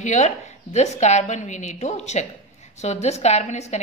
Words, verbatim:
Here this carbon we need to check. So this carbon is connected